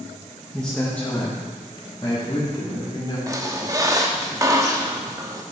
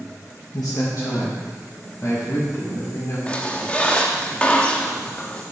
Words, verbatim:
Since that time, I have lived there every night.